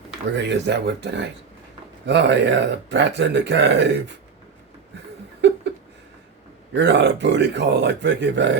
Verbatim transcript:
We're gonna use that whip tonight. Oh yeah, the bat's in the cave. You're not a booty call like Vicky Vale.